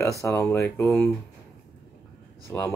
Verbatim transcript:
Assalamualaikum. Selamat